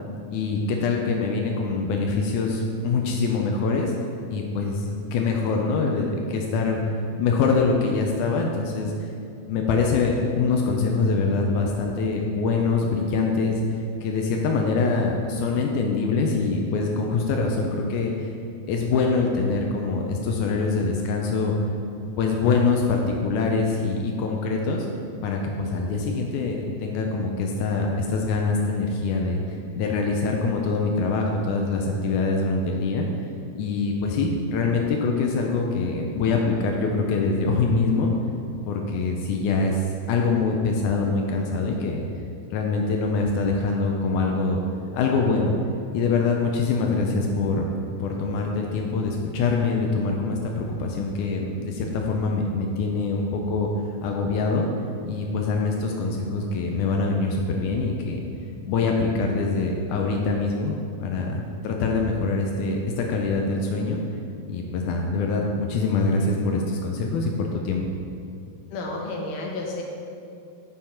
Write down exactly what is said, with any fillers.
y qué tal que me viene con beneficios muchísimo mejores y pues qué mejor, ¿no? Eh, Que estar mejor de lo que ya estaba. Entonces, me parece unos consejos de verdad bastante buenos, brillantes, que de cierta manera son entendibles y pues con justa razón creo que es bueno el tener como estos horarios de descanso pues buenos, particulares y, y concretos para que pues al día siguiente tenga como que esta, estas ganas, esta energía de, de realizar como todo mi trabajo, todas las actividades durante el día. Y pues sí, realmente creo que es algo que voy a aplicar yo creo que desde hoy mismo, porque sí ya es algo muy pesado, muy cansado y que realmente no me está dejando como algo, algo bueno. Y de verdad muchísimas gracias por, por tomarte el tiempo de escucharme, de tomar como esta preocupación que de cierta forma me, me tiene un poco agobiado y pues darme estos consejos que me van a venir súper bien y que voy a aplicar desde ahorita mismo para tratar de mejorar este, esta calidad del sueño. Y pues nada, de verdad, muchísimas gracias por estos consejos y por tu tiempo. No, genial, yo sé